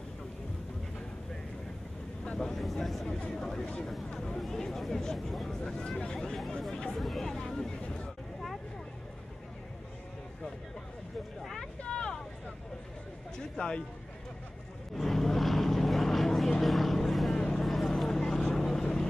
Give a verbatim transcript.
Czytaj.